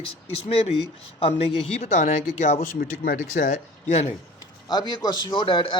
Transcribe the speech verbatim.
इसमें भी हमने यही बताना है कि क्या वो सिमेट्रिक मैट्रिक्स है या नहीं। अब ये क्वेश्चन शो दैट